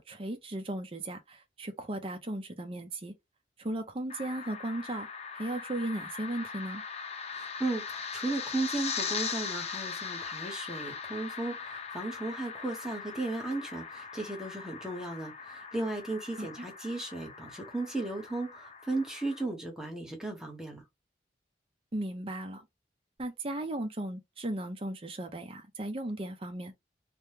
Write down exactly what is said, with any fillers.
垂直种植架去扩大种植的面积。除了空间和光照，还要注意哪些问题呢？嗯，除了空间和光照呢，还有像排水、通风、防虫害扩散和电源安全，这些都是很重要的。另外，定期检查嗯，积水，保持空气流通，分区种植管理是更方便了。明白了。那家用种智能种植设备啊，在用电方面